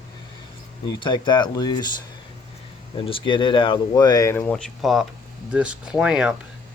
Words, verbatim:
You take that loose and just get it out of the way, and then once you pop this clamp